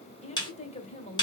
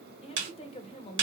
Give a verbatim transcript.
And to think of him alone.